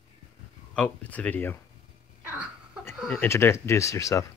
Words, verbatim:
Oh, it's a video. Introduce yourself.